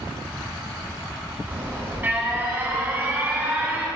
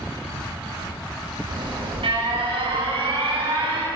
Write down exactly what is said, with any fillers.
(no speech)